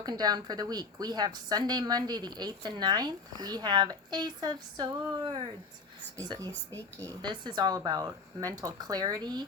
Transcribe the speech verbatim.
Broken down for the week. We have Sunday, Monday, the eighth and ninth. We have Ace of Swords. Spooky, so, spooky. This is all about mental clarity